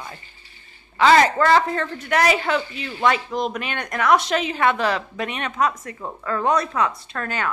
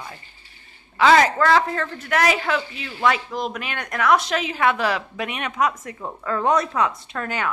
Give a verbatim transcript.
Alright, we're off of here for today. Hope you like the little banana. And I'll show you how the banana popsicle or lollipops turn out.